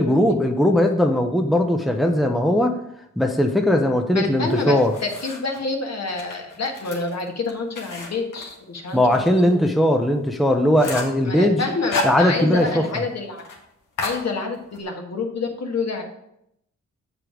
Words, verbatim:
الجروب الجروب هيفضل موجود برضه شغال زي ما هو، بس الفكره زي ما قلت لك الانتشار. بس التركيز بقى هيبقى لا، ما انا بعد كده هنشر على البيج مش ما هو عشان الانتشار الانتشار اللي هو يعني البيج عدد كبير هيشوفها. عايزه العدد اللي على الجروب ده كله يرجع